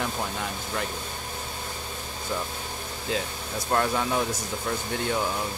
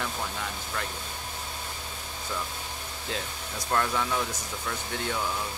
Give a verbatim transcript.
ten point nine is regular. So, yeah, as far as I know, this is the first video of